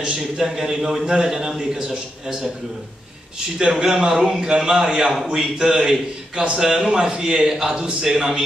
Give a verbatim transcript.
tengerébe, hogy ne legyen emlékezes ezekről. Și te rugăm, aruncă în Marea uitării, ca să nu mai fie aduse în aminte.